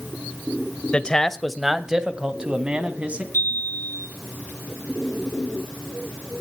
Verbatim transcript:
The task was not difficult to a man of his